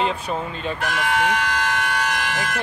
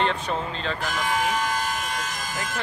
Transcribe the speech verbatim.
Jetzt schon, niedergang das nicht.